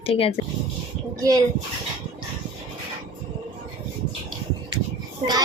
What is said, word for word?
ঠিক আছে জেল